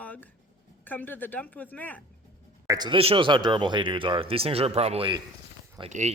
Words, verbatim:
Come to the dump with Matt. Alright, so this shows how durable Hey Dudes are. These things are probably like eight